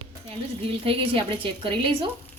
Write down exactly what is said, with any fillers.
Sandwich grill થઈ ગઈ છે, આપણે ચેક કરી લઈશું.